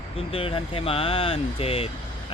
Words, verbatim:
분들한테만 이제